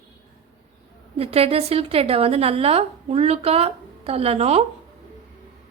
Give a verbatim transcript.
இந்த த்ரெட்டை சில்க் த்ரெட்டை வந்து நல்லா உள்ளுக்கா தள்ளணும்.